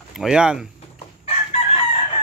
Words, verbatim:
Ayan.